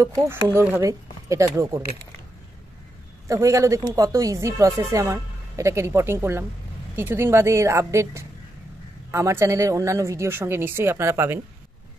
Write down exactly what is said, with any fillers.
খুব সুন্দরভাবে এটা গ্রো করবে। তো হয়ে গেল, দেখুন কত ইজি প্রসেসে আমার এটাকে রিপোর্টিং করলাম। কিছুদিন বাদে এর আপডেট আমার চ্যানেলের অন্যান্য ভিডিওর সঙ্গে নিশ্চয়ই আপনারা পাবেন।